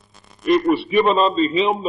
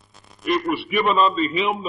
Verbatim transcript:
It was given unto him